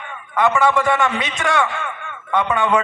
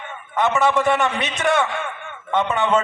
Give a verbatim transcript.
આપણા બધાના મિત્ર, આપણા